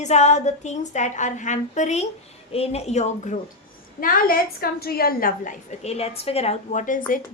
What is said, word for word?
These are the things that are hampering in your growth. Now let's come to your love life. Okay, let's figure out what is it